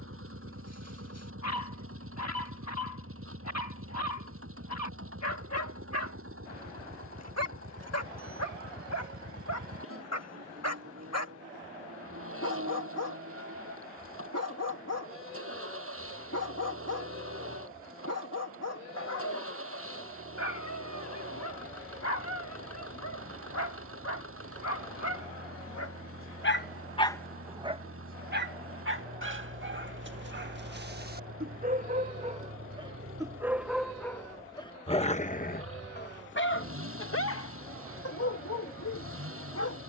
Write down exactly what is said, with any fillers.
(no speech)